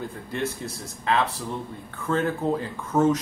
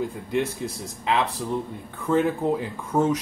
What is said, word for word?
with a discus is absolutely critical and crucial.